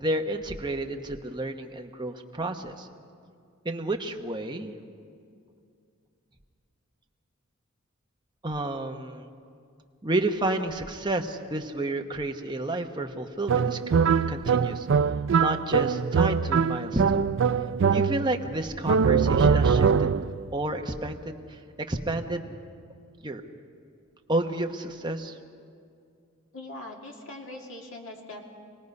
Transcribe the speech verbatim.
They're integrated into the learning and growth process. In which way? Um, Redefining success this way creates a life where fulfillment is con- continuous, not just tied to a milestone. Do you feel like this conversation has shifted or expanded expanded your own view of success? Yeah, this conversation has definitely